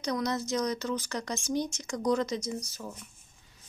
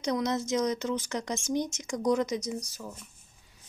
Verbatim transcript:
Это у нас делает русская косметика, город Одинцово.